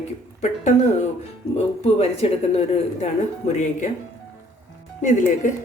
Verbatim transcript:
പെട്ടെന്ന് ഉപ്പ് വലിച്ചെടുക്കുന്ന ഒരു ഇതാണ് മുരിങ്ങയ്ക്ക. ഇനി ഇതിലേക്ക്